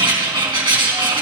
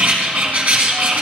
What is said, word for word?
(no speech)